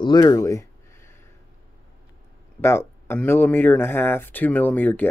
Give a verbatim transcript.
literally about a millimeter and a half, two millimeter gap.